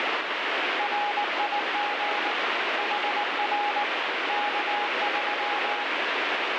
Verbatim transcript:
(no speech)